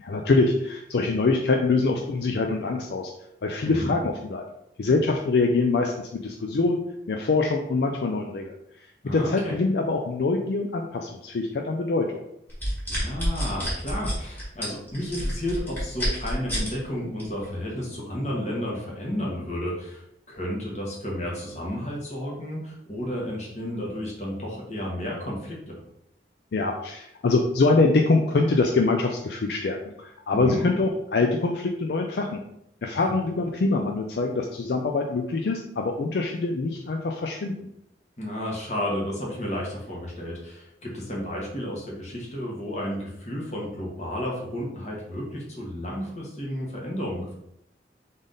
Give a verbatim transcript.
Ja, natürlich. Solche Neuigkeiten lösen oft Unsicherheit und Angst aus, weil viele Fragen offen bleiben. Gesellschaften reagieren meistens mit Diskussionen, mehr Forschung und manchmal neuen Regeln. Mit der Ah, Zeit okay. gewinnt aber auch Neugier und Anpassungsfähigkeit an Bedeutung. Ja, klar. Also mich interessiert, ob so eine Entdeckung unser Verhältnis zu anderen Ländern verändern würde. Könnte das für mehr Zusammenhalt sorgen oder entstehen dadurch dann doch eher mehr Konflikte? Ja, also so eine Entdeckung könnte das Gemeinschaftsgefühl stärken, aber sie Hm, könnte auch alte Konflikte neu entfachen. Erfahrungen wie beim Klimawandel zeigen, dass Zusammenarbeit möglich ist, aber Unterschiede nicht einfach verschwinden. na, schade, das habe ich mir leichter vorgestellt. Gibt es denn Beispiele aus der Geschichte, wo ein Gefühl von globaler Verbundenheit wirklich zu langfristigen Veränderungen geführt hat?